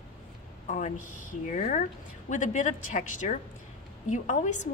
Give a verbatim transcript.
on here with a bit of texture. You always